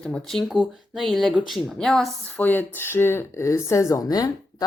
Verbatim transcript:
w tym odcinku. No i Lego Chima miała swoje trzy sezony.